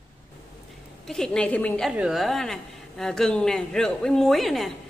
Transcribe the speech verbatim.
Cái thịt này thì mình đã rửa nè, à, gừng nè, rượu với muối nè,